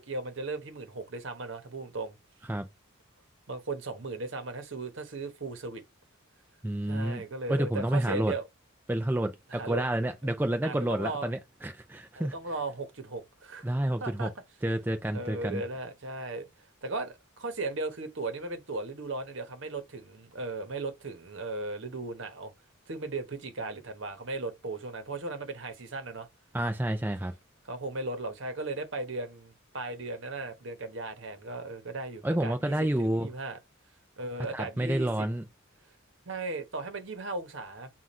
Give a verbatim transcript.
เกียวมันจะเริ่มที่หมื่นหกได้ซ้ำมาเนาะถ้าพูดตรงครับบางคนสองหมื่นได้ซ้ำมาถ้าซื้อถ้าซื้อ full service ใช่ก็เลยเดี๋ยวผมต้องไปหาโหลดเป็นโหลด Agoda แล้วเนี่ยเดี๋ยวกดแล้วได้กดโหลดแล้วตอนนี้ต้องรอ หกจุดหก ได้ หกจุดหก เจอเจอกันเจอกันใช่แต่ก็ข้อเสียงเดียวคือตั๋วนี่ไม่เป็นตั๋วฤดูร้อนเดียวครับไม่ลดถึงเออไม่ลดถึงเออฤดูหนาวซึ่งเป็นเดือนพฤศจิกาหรือธันวาเขาไม่ลดโปรช่วงนั้นเพราะช่วงนั้นมันเป็นไฮซีซั่นนะเนาะอ่าใช่ใช่ครับเขาคงไม่ลดหรอกใช่ก็เลยได้ไปเดือนปลายเดือนนั่นน่ะเดือนกันยาแทนก็เออก็ได้อยู่เอ้ยผมว่าก็ได้อยู่เอออากาศไม่ได้ร้อนใช่ต่อให้มันยี่สิบห้าองศา